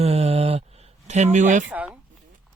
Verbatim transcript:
Uh, tell me where.